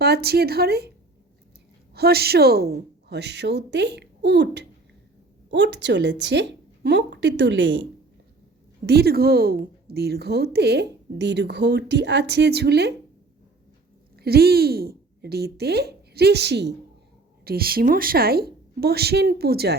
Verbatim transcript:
পাছিয়ে ধরে। হস্যৌ, হস্যৌতে উট, উট চলেছে মুখটি তুলে। দীর্ঘৌ, দীর্ঘৌতে দীর্ঘৌটি আছে ঝুলে। রি, রিতে ঋষি, ঋষিমশাই বসেন পূজায়।